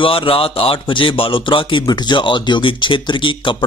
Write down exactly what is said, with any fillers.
रविवार रात आठ बजे बालोतरा के बिठजा औद्योगिक क्षेत्र की कपड़ा